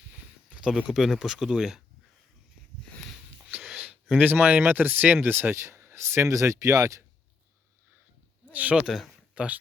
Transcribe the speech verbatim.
Хто би купив, не пошкодує. Він десь має метр сімдесят, сімдесят п'ять. Що ти? Та